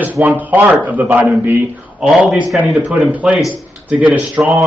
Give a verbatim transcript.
just one part of the vitamin B. All these kind of need to put in place to get a strong